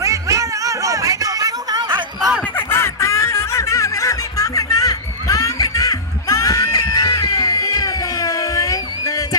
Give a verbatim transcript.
วิ่งวิ่งดูไปดูมาดูเขามองไปข้างหน้าตาข้างหน้าเวลาวิ่งมองข้างหน้ามองข้างหน้ามองข้างหน้าเรียบร้อย